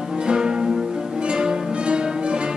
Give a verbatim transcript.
(no speech)